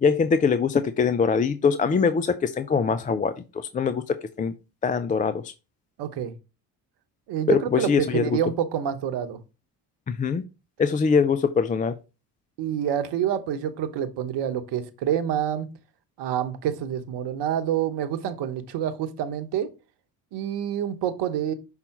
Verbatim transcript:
Y hay gente que le gusta que queden doraditos. A mí me gusta que estén como más aguaditos. No me gusta que estén tan dorados. Ok. Eh, yo Pero creo que pues lo sí, eso ya es preferiría un gusto. poco más dorado. Ujú. Eso sí ya es gusto personal. Y arriba, pues yo creo que le pondría lo que es crema, am, queso desmoronado. Me gustan con lechuga justamente. Y un poco de